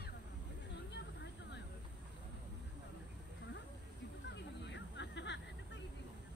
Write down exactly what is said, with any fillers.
언니하고 다 했잖아요. 지금 뚝딱이 중이에요? 뚝딱이 중이에요.